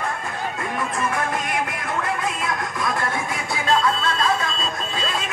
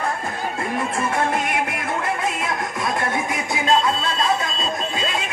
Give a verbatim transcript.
నిన్ను చూడని వీరుడనయ్య ఆకలి తీర్చిన అన్నదాతము